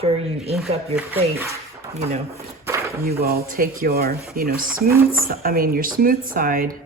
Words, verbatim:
After you ink up your plate, you know, you will take your, you know, smooth, I mean, your smooth side